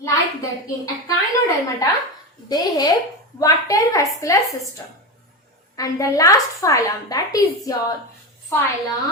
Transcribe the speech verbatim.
Like that, in Echinodermata, they have water vascular system. And the last phylum, that is your phylum